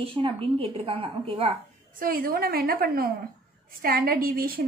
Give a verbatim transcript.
அப்படின்னு கேட்டிருக்காங்க. ஓகேவா? ஸோ இதுவும் நம்ம என்ன பண்ணணும், ஸ்டாண்டர்ட் டிவியேஷன்